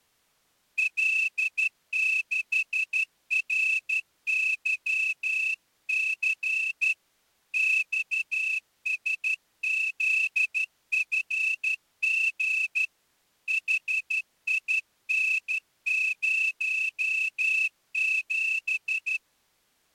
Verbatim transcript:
(no speech)